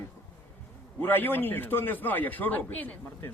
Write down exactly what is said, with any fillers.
У районі ніхто не знає, що робиться.